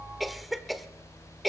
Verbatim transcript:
(no speech)